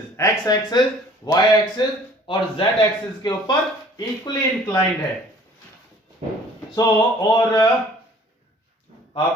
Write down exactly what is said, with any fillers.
X axis, Y axis और Z axis के ऊपर इक्वली इंक्लाइंड है। सो so, और